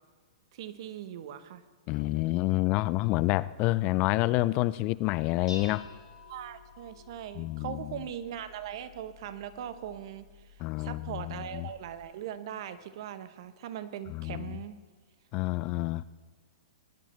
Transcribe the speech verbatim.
ที่ที่อยู่อะค่ะอืมเนาะเนาะเหมือนแบบเอออย่างน้อยก็เริ่มต้นชีวิตใหม่อะไรอย่างนี้เนาะใช่ใช่ใช่อืเขาก็คงมีมงานอะไรให้เราทำแล้วก็คงอ่ซัพพอร์ตาอะไรเราหลายๆเรื่องได้คิดว่านะคะถ้ามันเป็นอ่แคมป์าอ่าอ่า